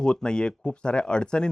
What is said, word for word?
होत नाहीये, खूप साऱ्या अडचणी